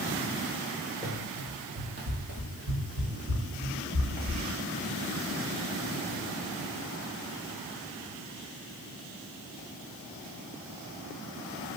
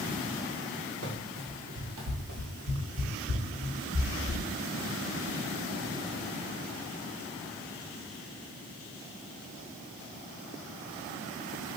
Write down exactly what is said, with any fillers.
(no speech)